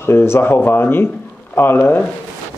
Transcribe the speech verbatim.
zachowani, ale